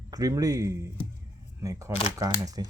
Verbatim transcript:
กริมลี่ในขอดูการหน่อยสิ